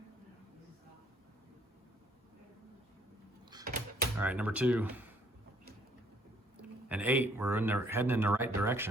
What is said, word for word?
All right, number two. And eight, we're in the, heading in the right direction.